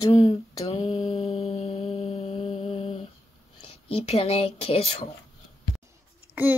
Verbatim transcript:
둥둥 이 편의 개소 끝.